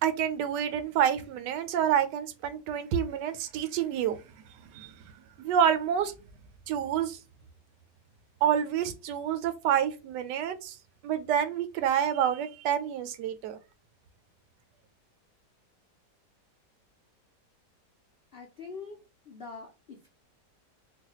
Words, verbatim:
I can do it in five minutes, or I can spend twenty minutes teaching you. We almost choose, always choose the five minutes, but then we cry about it ten years later. I think the if